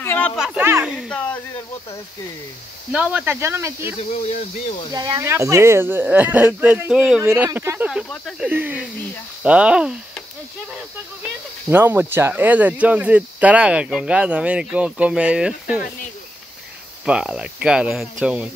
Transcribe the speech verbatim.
¿Qué va a pasar? Estaba así el botas, es que... No, botas, yo no me tiro. Ese huevo ya es mío. Ya, ya, mira, pues, sí, este es tuyo, mira. Ah. ¿El chef me lo está comiendo? No, mucha, ese chon sí traga con ganas, miren cómo come ahí. Para la cara ese chon.